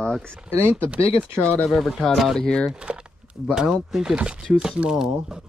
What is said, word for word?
It ain't the biggest trout I've ever caught out of here, but I don't think it's too small.